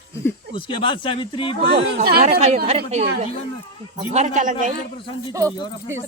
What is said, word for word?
उसके बाद सावित्री जीवन जीवन प्रसन्नजित हुई और अपने